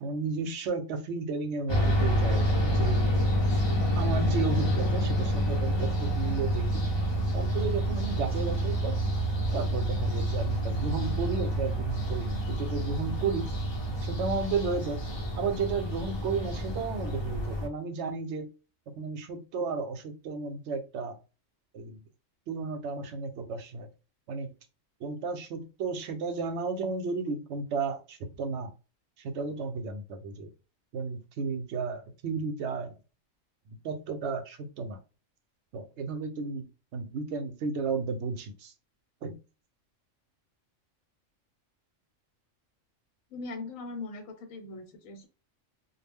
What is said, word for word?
আমার নিজস্ব একটা ফিল্টারিং এর মধ্যে দিয়ে যায়, যে আমার যে অভিজ্ঞতা সেটা সম্পর্কে একটা খুব মূল্য দিই। তারপরে যখন আমি যাচাই বাছাই করি, তারপর দেখা যায় যে আমি এটা গ্রহণ করি, এটা গ্রহণ করি। যেটা গ্রহণ করি সেটা আমার মধ্যে রয়ে যায়, আবার যেটা গ্রহণ করি না সেটাও আমার মধ্যে রয়ে যায়। কারণ আমি জানি যে তখন আমি সত্য আর অসত্যের মধ্যে একটা তুলনাটা আমার সামনে প্রকাশ হয়। মানে কোনটা সত্য সেটা জানাও যেমন জরুরি, কোনটা সত্য না সেটাও তোমাকে জানতে হবে। যে থিওরি যা থিওরি যা তত্ত্বটা সত্য না, তো এভাবে তুমি we can filter out the bullshits. তুমি একদম আমার মনের কথাটাই বলেছো যে